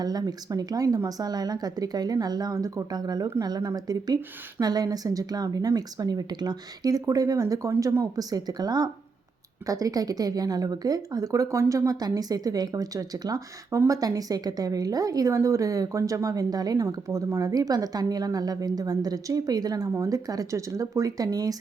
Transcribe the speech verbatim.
நல்லா மிக்ஸ் பண்ணிக்கலாம். இந்த மசாலா எல்லாம் கத்திரிக்காயிலே நல்லா வந்து கோட்டாகிற அளவுக்கு நல்லா நம்ம திருப்பி நல்லா என்ன செஞ்சுக்கலாம் அப்படின்னா மிக்ஸ் பண்ணி விட்டுக்கலாம். இது கூடவே வந்து கொஞ்சமாக உப்பு சேர்த்துக்கலாம் கத்திரிக்காய்க்கு தேவையான அளவுக்கு. அது கூட கொஞ்சமாக தண்ணி சேர்த்து வேக வச்சு வச்சுக்கலாம். ரொம்ப தண்ணி சேர்க்க தேவையில்லை. இது வந்து ஒரு கொஞ்சமாக வெந்தாலே நமக்கு போதுமானது. இப்போ அந்த தண்ணியெல்லாம் நல்லா வெந்து வந்துருச்சு. இப்போ இதில் நம்ம வந்து கரைச்சி வச்சுருந்த புளி தண்ணியே